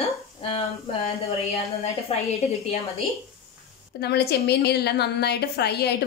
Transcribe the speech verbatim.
എന്താ പറയുക നന്നായിട്ട് ഫ്രൈ ആയിട്ട് കിട്ടിയാൽ മതി. അപ്പം നമ്മൾ ചെമ്മീൻ മീനെല്ലാം നന്നായിട്ട് ഫ്രൈ ആയിട്ട്